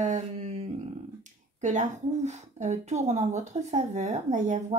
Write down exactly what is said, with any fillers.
euh, que la roue euh, tourne en votre faveur. Il va y avoir